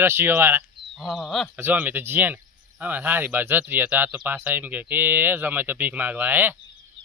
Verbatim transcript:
રશિયો વાળા હા જો અમે તો જીએ ને આમાં સારી બાત જતરી હતા. આ તો પાછા એમ કે જમાય તો ભીખ માગવા હે